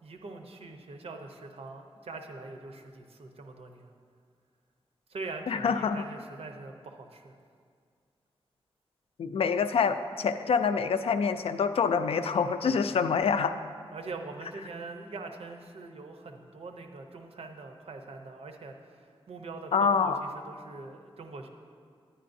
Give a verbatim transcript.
一共去学校的食堂加起来也就十几次，这么多年。虽然便宜，但是实在是不好吃。每一个菜前站在每个菜面前都皱着眉头，这是什么呀？而且我们之前亚琛是有很多那个中餐的、快餐的，而且目标的客户其实都是中国学